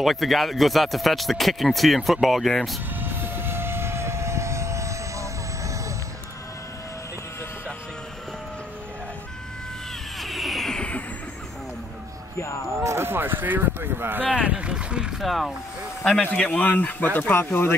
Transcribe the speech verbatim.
Like the guy that goes out to fetch the kicking tee in football games. God. That's my favorite thing about it. That is a sweet sound. I meant to get one, but they're popular.